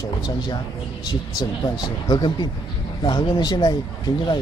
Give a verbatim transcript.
所的专家去诊断是核根病。那核根病现在平均到